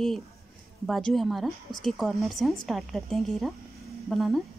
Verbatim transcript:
ये बाजू है हमारा, उसके कॉर्नर से हम स्टार्ट करते हैं घेरा बनाना।